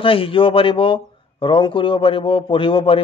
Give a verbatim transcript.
কথা শিকিব পাৰিব, ৰং কৰিব পাৰিব, পঢ়িব পাৰিব।